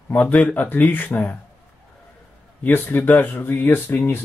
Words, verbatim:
Модель отличная. Если даже, если не,